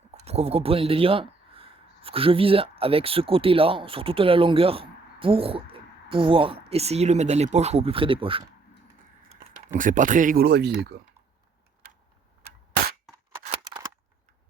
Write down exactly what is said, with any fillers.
pour que vous compreniez le délire, il faut que je vise avec ce côté-là, sur toute la longueur, pour pouvoir essayer de le mettre dans les poches ou au plus près des poches. Donc c'est pas très rigolo à viser, quoi.